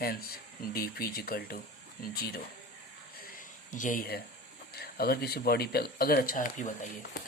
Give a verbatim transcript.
hence dp is equal to zero. यही है। अगर किसी बॉडी पे अगर अच्छा आप ही बताइए